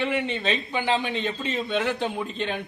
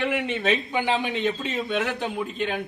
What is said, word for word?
நீ வெயிட் பண்ணாம நீ எப்படி விரதத்தை முடிக்கிறன்னு